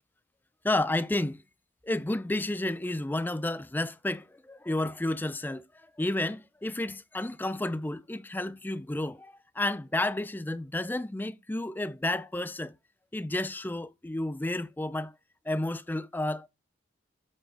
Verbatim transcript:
Yeah, I think a good decision is one of the respect your future self. Even if it's uncomfortable, it helps you grow. And bad decision doesn't make you a bad person. It just show you where human emotional are